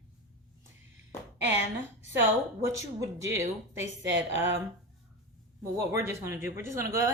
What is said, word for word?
And so what you would do, they said, um, well, what we're just going to do, we're just going to go